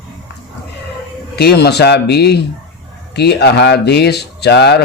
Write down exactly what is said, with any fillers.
की मसाबी की अहादीस चार